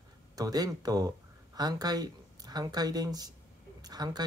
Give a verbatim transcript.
と電と半回半回電子半回